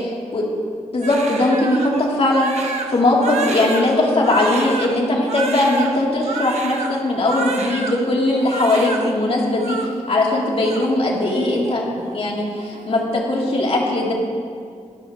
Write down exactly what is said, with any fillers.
بالظبط ده ممكن يحطك فعلا في موقف يعني لا تحسب عليه، ان انت محتاج بقى ان انت تشرح نفسك من اول وجديد لكل اللي حواليك في المناسبه دي علشان تبين لهم قد ايه انت يعني ما بتاكلش الاكل ده